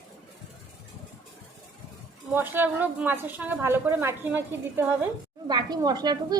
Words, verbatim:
মশলাগুলো মাছের সঙ্গে ভালো করে মাখিয়ে মাখিয়ে দিতে হবে। বাকি মশলাটুকু